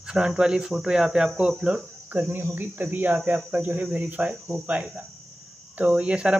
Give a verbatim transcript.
Front वाली photo यहाँ पे आपको अपलोड करनी होगी, तभी यहाँ पे आपका जो है वेरीफाई हो पाएगा। तो ये सारा